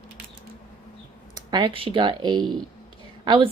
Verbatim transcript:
I actually got a, I was